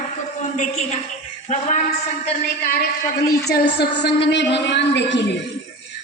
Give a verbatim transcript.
आपको कौन देखेगा। भगवान शंकर ने कहा रे पगली चल सत्संग में भगवान देखी ले।